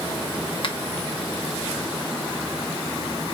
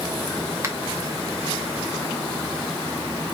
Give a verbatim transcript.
(no speech)